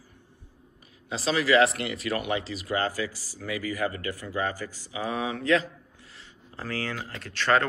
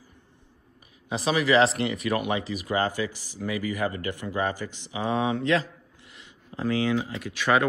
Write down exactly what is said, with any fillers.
Now, some of you are asking if you don't like these graphics, maybe you have a different graphics. Um, yeah, I mean, I could try to